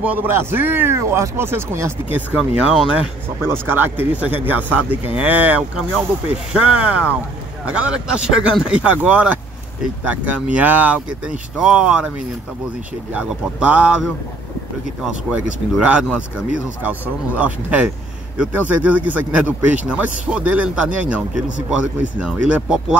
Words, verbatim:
Boa do Brasil, acho que vocês conhecem de quem é esse caminhão, né? Só pelas características a gente já sabe de quem é. O caminhão do Peixão. A galera que tá chegando aí agora, eita, caminhão que tem história, menino. Tamborzinho cheio de água potável. Aqui tem umas cuecas penduradas, umas camisas, uns calções. Acho, né? Eu tenho certeza que isso aqui não é do peixe não, mas se for dele ele não tá nem aí não, que ele não se importa com isso não. Ele é popular.